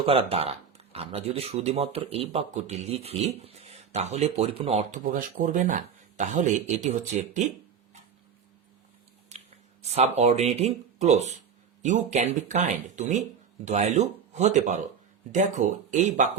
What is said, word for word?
করার দ্বারা। আমরা যদি শুধুমাত্র এই বাক্যটি লিখি তাহলে পরিপূর্ণ অর্থ প্রকাশ করবে না, তাহলে এটি হচ্ছে একটি subordinating close. You can be kind, তুমি দয়ালু হতে পারো। দেখো এই বাক্য